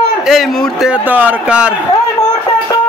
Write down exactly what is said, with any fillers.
এই মুহূর্তে দরকার।